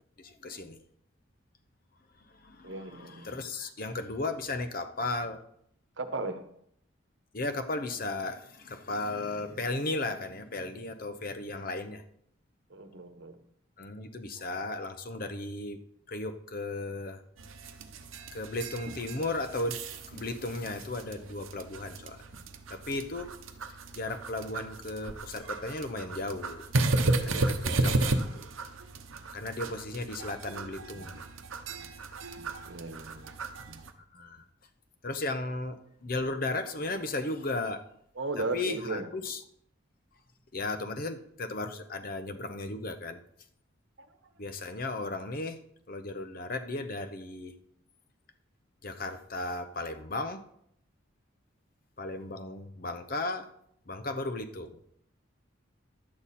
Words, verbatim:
di ke sini. Hmm. Terus yang kedua bisa naik kapal. Kapal ya? Ya kapal bisa, kapal pelni lah kan ya, pelni atau ferry yang lainnya. Hmm. Hmm, itu bisa langsung dari Priok ke ke Belitung Timur atau Belitungnya, itu ada dua pelabuhan soalnya. Tapi itu jarak pelabuhan ke pusat kotanya lumayan jauh. Karena dia posisinya di selatan Belitung. Hmm. Terus yang jalur darat sebenarnya bisa juga, oh, tapi harus ya otomatis tetap harus ada nyebrangnya juga kan. Biasanya orang nih kalau jalur darat dia dari Jakarta Palembang, Palembang Bangka, Bangka baru Belitung.